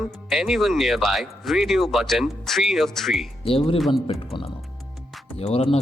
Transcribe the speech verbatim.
Anyone nearby? Radio button three of three. Everyone పెట్టుకున్నాను. ఎవరన్నా